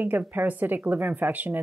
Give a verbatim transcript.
Think of parasitic liver infection